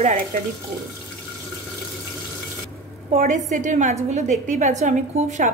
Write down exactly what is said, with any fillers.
আরেকটা দিক করব। পরের সেটের মাছগুলো দেখতেই পাচ্ছ আমি খুব